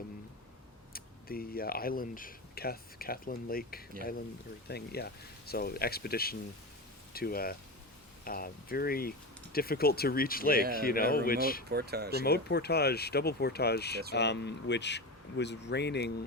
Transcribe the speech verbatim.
um, the uh, island, Kath, Kathleen Lake yeah. Island or thing. Yeah. So expedition to a, a very difficult to reach lake, yeah, you know, remote which portage, remote yeah. portage, double portage, right. um, which was raining